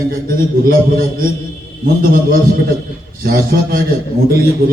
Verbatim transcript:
ಗುರ್ಲಾಪುರ ಮುಂದೆ ಒಂದು ವರ್ಷ ಬಿಟ್ಟು ಶಾಶ್ವತವಾಗಿ ಹೋಟೆಲ್ಗೆ